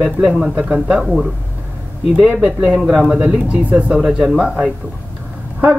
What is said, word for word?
Bethlehem ಅಂತಕ್ಕಂಥ ಊರು. ಇದೇ ಬೆತ್ಲೆಹೆಮ್ ಗ್ರಾಮದಲ್ಲಿ ಜೀಸಸ್ ಅವರ ಜನ್ಮ ಆಯಿತು.